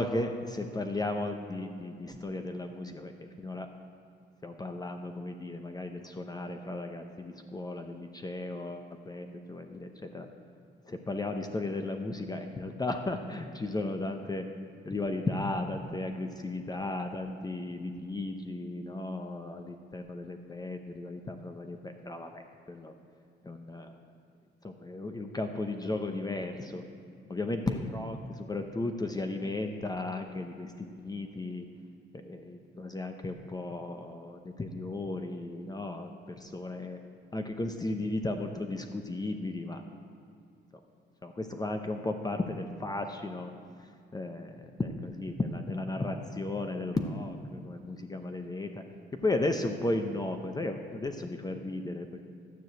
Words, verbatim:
che se parliamo di, di, di storia della musica, perché finora stiamo parlando, come dire, magari del suonare fra ragazzi di scuola, del liceo, eccetera. Se parliamo di storia della musica, in realtà ci sono tante rivalità, tante aggressività, tanti litigi, no? All'interno delle band, rivalità fra varie band, però vabbè, quello è un, insomma, è un campo di gioco diverso. Ovviamente il rock soprattutto si alimenta anche di questi miti, eh, cose anche un po' deteriori, no? Persone anche con stili di vita molto discutibili, ma insomma, diciamo, questo fa anche un po' parte del fascino eh, così, della, della narrazione del rock come musica maledetta, che poi adesso è un po' innocuo, sai, adesso mi fa ridere perché